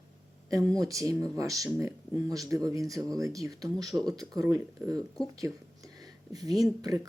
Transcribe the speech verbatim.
емоціями вашими, можливо, він заволодів. Тому що от король кубків, він прекрасний.